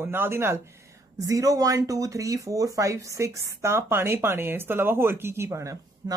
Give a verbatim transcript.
ਨਾਲ ਦੀ ਨਾਲ zero one two three four five six ਤਾਂ ਪਾਣੇ ਪਾਣੇ ਆ, ਇਸ ਤੋਂ ਇਲਾਵਾ ਹੋਰ ਕੀ ਕੀ ਪਾਣਾ।